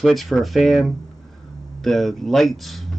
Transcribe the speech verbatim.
switch for a fan, the lights